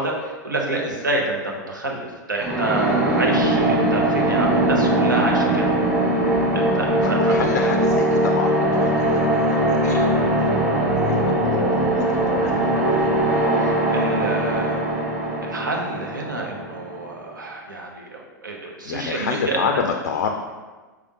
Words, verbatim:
يقول لك لأ إزاي ده أنت متخلف، ده أنت عايش أنت فين يا عم الناس كلها عايشة كده، أنت ف ف حل حاجة زي كده مع الأطفال إن هُم يتعلموا ال الحل هنا إنه يعني ال يعني السوشيال الحل في ميديا عدم التعرُّض.